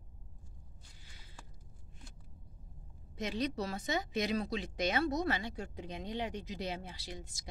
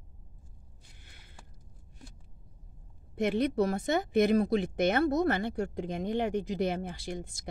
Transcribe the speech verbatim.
Perlit bo'lmasa, vermikulit ham bu mana ko'rib turganinglardek juda ham yaxshi ildizcha.